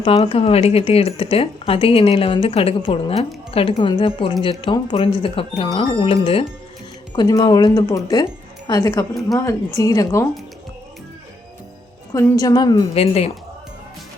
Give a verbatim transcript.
பாவக்காவை வடிகட்டி எடுத்துகிட்டு அதே எண்ணெயில் வந்து கடுகு போடுங்க. கடுகு வந்து பொரிஞ்சிட்டோம். பொரிஞ்சதுக்கப்புறமா உளுந்து கொஞ்சமாக உளுந்து போட்டு அதுக்கப்புறமா ஜீரகம், கொஞ்சமாக வெந்தயம்